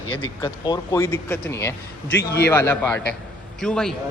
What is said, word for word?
ये दिक्कत और कोई दिक्कत नहीं है, जो ये वाला पार्ट है। क्यों भाई?